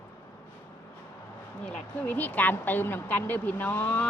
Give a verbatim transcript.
นี่แหละคือวิธีการเติมน้ำกันเด้อพี่น้อง